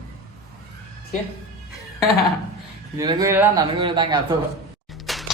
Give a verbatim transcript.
ನಿನಗೂ ಇಲ್ಲ ನನಗೂ ಇಲ್ದಂಗೆ ಆಯ್ತು.